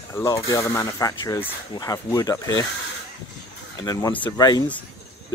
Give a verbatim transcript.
A lot of the other manufacturers will have wood up here, and then once it rains,